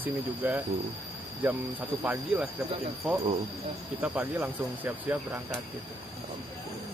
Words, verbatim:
Sini juga hmm. jam satu pagi lah dapat info, hmm. kita pagi langsung siap-siap berangkat gitu.